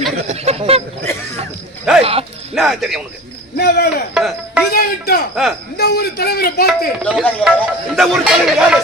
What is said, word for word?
என்ன தெரியும் உனக்கு? என்ன வேலை? இதை விட்டா இந்த ஊர் தலைவரை பார்த்து இந்த ஊர் தலைவர்